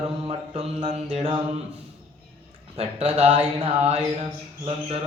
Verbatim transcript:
மட்டும் நந்திடம் பெற்றதாயின ஆயிரம்